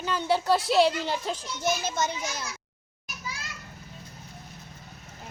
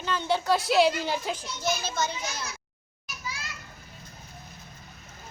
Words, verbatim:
અને અંદર કરશે એ વિનર થશે. જઈને પરી જઈને